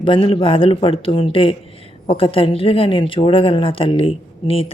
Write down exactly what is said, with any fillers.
ఇబ్బందులు బాధలు పడుతూ ఉంటే ఒక తండ్రిగా నేను చూడగలనా తల్లి? నీ